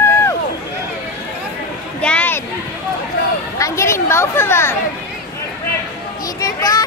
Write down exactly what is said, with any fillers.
Dad, I'm getting both of them. You just lost.